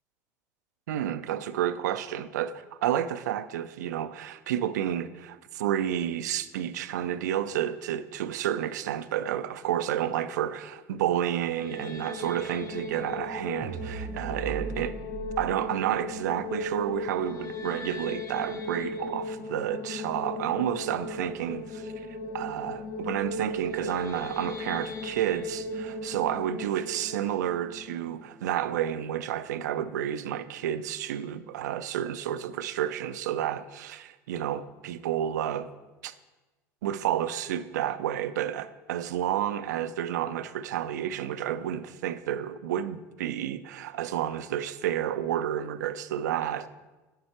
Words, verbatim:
Hmm, that's a great question. That I like the fact of, you know, people being free speech kind of deal to to to a certain extent, but uh, of course I don't like for bullying and that sort of thing to get out of hand. Uh, it, it I don't I'm not exactly sure we- how we would regulate that right off the top. I almost I'm thinking uh, when I'm thinking, because I'm a, I'm a parent of kids, so I would do it similar to that way in which I think I would raise my kids to uh, certain sorts of restrictions, so that you know people uh, would follow suit that way. But as long as there's not much retaliation, which I wouldn't think there would be, as long as there's fair order in regards to that.